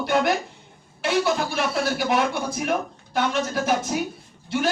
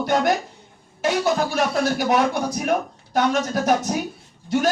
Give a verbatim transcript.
হবে, এই কথাগুলো আপনাদেরকে বলার কথা ছিল। তা আমরা যেটা চাচ্ছি